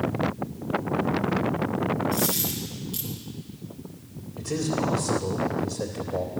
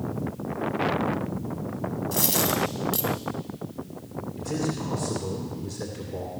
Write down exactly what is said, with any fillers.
It is possible, he said to Bob,